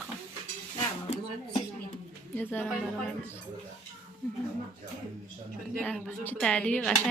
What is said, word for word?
بذارم برام. چه تعریف قشنگ